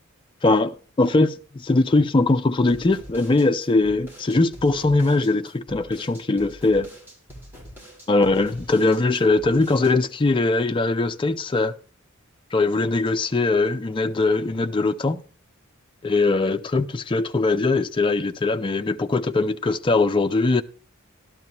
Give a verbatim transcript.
Enfin, en fait, c'est des trucs qui sont contre-productifs, mais c'est c'est juste pour son image. Il y a des trucs, t'as l'impression qu'il le fait. Euh, t'as bien vu, je- t'as vu quand Zelensky il est, il est arrivé aux States, euh, genre il voulait négocier euh, une aide, une aide de l'OTAN. Et euh, Trump, tout ce qu'il a trouvé à dire, il était là, il était là, mais, mais pourquoi t'as pas mis de costard aujourd'hui?